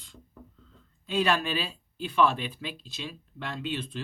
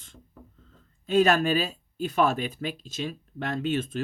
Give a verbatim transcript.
eylemleri ifade etmek için ben be used to'yu